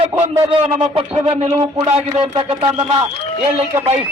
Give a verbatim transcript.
ಅನ್ನೋದು ನಮ್ಮ ಪಕ್ಷದ ನಿಲುವು ಕೂಡ ಆಗಿದೆ ಅಂತಕ್ಕಂಥದ್ದನ್ನ ಹೇಳಲಿಕ್ಕೆ ಬಯಸ್ತೀನಿ.